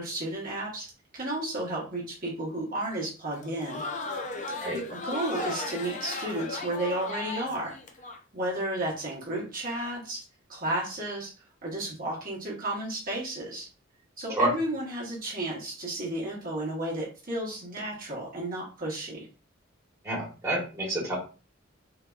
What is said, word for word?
Student apps can also help reach people who aren't as plugged in. The goal is to meet students where they already are, whether that's in group chats, classes, or just walking through common spaces. So Sure. everyone has a chance to see the info in a way that feels natural and not pushy. Yeah, that makes a ton